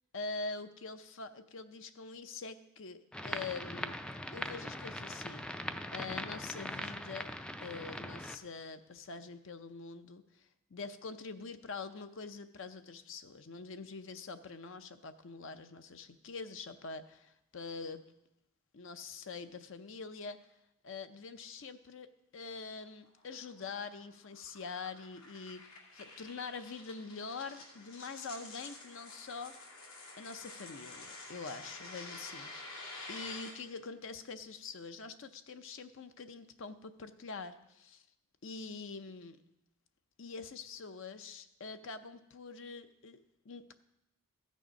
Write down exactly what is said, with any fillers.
uh, o, que ele o que ele diz com isso é que uh, eu vejo as coisas assim. A nossa vida, a nossa passagem pelo mundo deve contribuir para alguma coisa para as outras pessoas. Não devemos viver só para nós, só para acumular as nossas riquezas, só para, para o nosso seio da família. Uh, devemos sempre uh, ajudar e influenciar e, e tornar a vida melhor de mais alguém que não só a nossa família, eu acho, vejo assim. E o que é que acontece com essas pessoas? Nós todos temos sempre um bocadinho de pão para partilhar e, e essas pessoas acabam por uh,